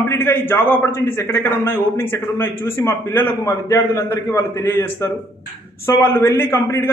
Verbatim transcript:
Complete గా ఈ job opportunities ఎక్కడెక్కడ ఉన్నాయి, ఓపెనింగ్స్ ఎక్కడ ఉన్నాయి చూసి మా పిల్లలకు మా విద్యార్థులందరికీ వాళ్ళు తెలియజేస్తారు. సో వాళ్ళు వెళ్ళి కంప్లీట్ గా